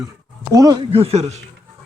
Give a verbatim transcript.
Onu gösterir.